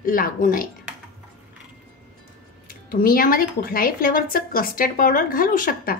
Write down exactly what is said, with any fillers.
लागू नये. तुम्ही यामध्ये कुठल्याही फ्लेवरचं कस्टर्ड पावडर घालू शकता.